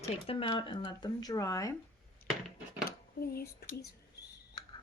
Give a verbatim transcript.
Take them out and let them dry. I'm gonna use tweezers.